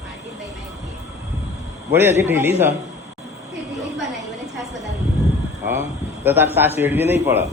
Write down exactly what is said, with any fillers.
બોલી હજી ઢીલી છે. હા તો તાર સાસ વેડવી નહીં પડે.